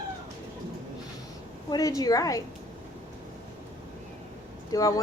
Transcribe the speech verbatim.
What did you write? Do I want